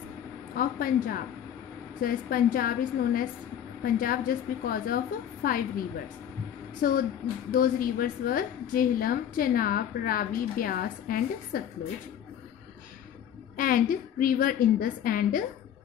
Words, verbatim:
of Punjab. So as Punjab is known as Punjab just because of five rivers. So those rivers were Jhelum, Chenab, Ravi, Beas and Satluj, and river Indus and